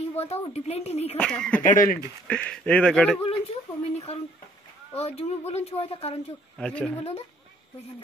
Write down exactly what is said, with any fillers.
बोलता हूँ डिप्लेंटी नहीं करता गडोलिंटी एक तो गडे बोलूँ चु वो मैं नहीं करूँ और जो मैं बोलूँ चु आता करूँ चु अच्छा नहीं बोलूँ ना वैसे नहीं